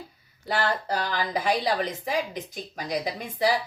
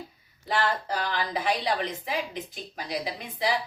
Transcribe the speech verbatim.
La, uh, and high level is the district panchayat. That means the